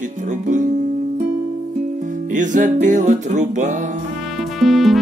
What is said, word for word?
и трубы, и запела труба.